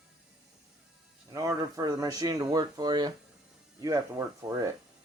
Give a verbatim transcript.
In order for the machine to work for you, you have to work for it.